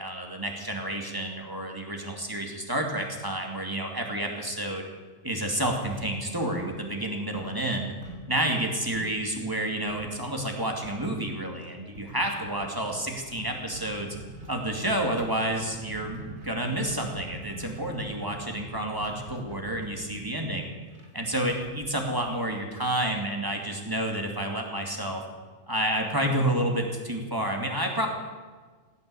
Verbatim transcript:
uh, the Next Generation or the original series of Star Trek's time, where, you know, every episode is a self-contained story with the beginning, middle, and end. Now you get series where, you know, it's almost like watching a movie, really, and you have to watch all sixteen episodes of the show, otherwise you're gonna miss something. It's important that you watch it in chronological order and you see the ending. And so it eats up a lot more of your time, and I just know that if I let myself, I, I probably go a little bit too far. I mean, I probably